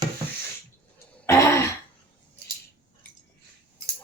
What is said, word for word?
(no speech)